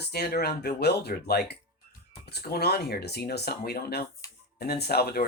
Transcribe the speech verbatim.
stand around bewildered, like, what's going on here? Does he know something we don't know? And then Salvador